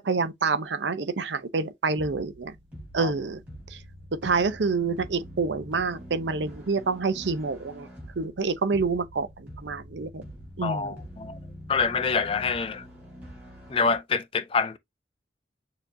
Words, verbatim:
พยายามตามหานางเอกก็จะหายไปไปเลยอย่างเงี้ยเออสุดท้ายก็คือนางเอกป่วยมากเป็นมะเร็งที่จะต้องให้คีโมเนี่ยคือพระเอกก็ไม่รู้มาก่อนประมาณนี้เลยอ๋อก็เลยไม่ได้อยากจะให้เรียกว่าติดติดพัน